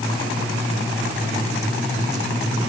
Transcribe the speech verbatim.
(no speech)